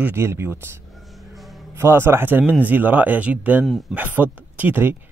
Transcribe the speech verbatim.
جوج ديال البيوت. فصراحه منزل رائع جدا، محفظ تيتري